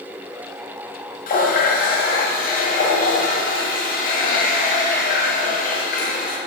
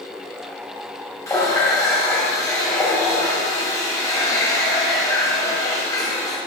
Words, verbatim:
(no speech)